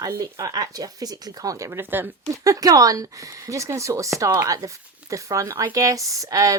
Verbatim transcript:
I, I actually I physically can't get rid of them. Go on. I'm just going to sort of start at the the front, I guess. Um,